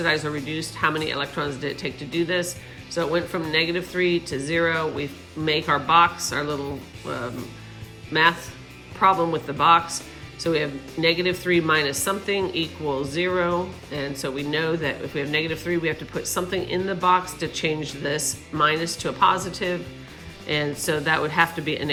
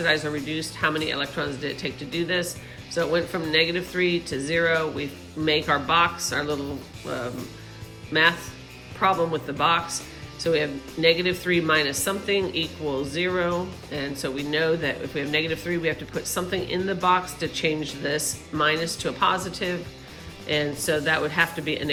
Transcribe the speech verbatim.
You guys are reduced how many electrons did it take to do this. So it went from negative three to zero. We make our box, our little um, math problem with the box. So we have negative three minus something equals zero. And so we know that if we have negative three, we have to put something in the box to change this minus to a positive. And so that would have to be a